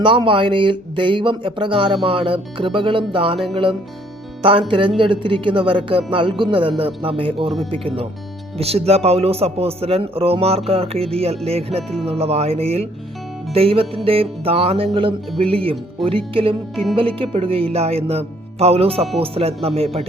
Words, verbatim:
ഒന്നാം വായനയിൽ ദൈവം എപ്രകാരമാണ് കൃപകളും ദാനങ്ങളും താൻ തിരഞ്ഞെടുത്തിരിക്കുന്നവർക്ക് നൽകുന്നതെന്ന് നമ്മെ ഓർമ്മിപ്പിക്കുന്നു. വിശുദ്ധ പൗലോസ് അപ്പോസ്തലൻ റോമാക്കാർക്ക് എഴുതിയ ലേഖനത്തിൽ നിന്നുള്ള വായനയിൽ ദൈവത്തിൻ്റെ ദാനങ്ങളും വിളിയും ഒരിക്കലും പിൻവലിക്കപ്പെടുകയില്ല എന്ന് പൗലോസ് അപ്പോസ്തലൻ നമ്മെ പഠിപ്പിക്കുന്നു.